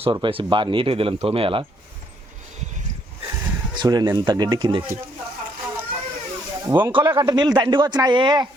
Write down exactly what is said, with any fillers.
సోర్పు వేసి బాగా నీట్గా దీని తోమేయాలా. చూడండి ఎంత గడ్డి కిందేసి. వంకలో కంటే నీళ్ళు దండిగా వచ్చినాయే.